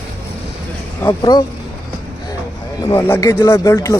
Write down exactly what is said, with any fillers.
அப்புறம் நம்ம லக்கேஜெலாம் பெல்ட்டில்